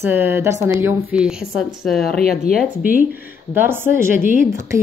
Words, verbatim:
درسنا اليوم في حصة الرياضيات بدرس جديد